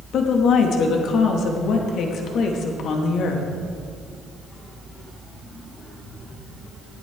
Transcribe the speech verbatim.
But the lights are the cause of what takes place upon the earth.